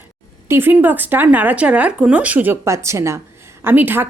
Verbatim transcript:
Tiffin বক্সটা নাড়াচাড়ার কোনো সুযোগ পাচ্ছে না। আমি ঢাক